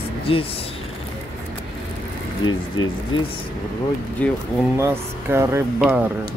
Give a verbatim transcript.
Здесь, здесь, здесь, здесь вроде у нас кары-бары.